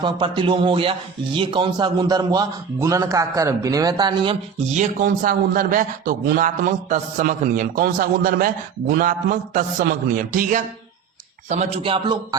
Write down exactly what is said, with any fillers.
प्रतिलोम हो गया। ये कौन सा गुणधर्म हुआ? गुणन का कर विनिमयता नियम। ये कौन सा गुणधर्म है? तो गुणात्मक तत्समक नियम। कौन सा गुणधर्म है? गुणात्मक तत्समक नियम। ठीक है, समझ चुके हैं आप लोग।